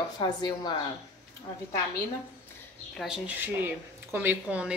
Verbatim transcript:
fazer uma, uma vitamina pra gente comer com